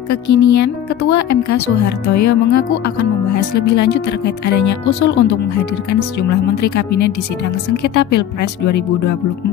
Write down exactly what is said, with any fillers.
Kekinian, Ketua M K Soehartoyo mengaku akan membahas lebih lanjut terkait adanya usul untuk menghadirkan sejumlah menteri kabinet di sidang sengketa Pilpres dua ribu dua puluh empat.